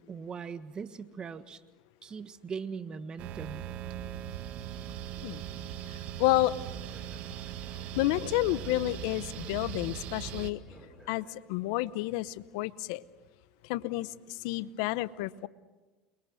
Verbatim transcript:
Why this approach keeps gaining momentum? Well, momentum really is building, especially as more data supports it. Companies see better performance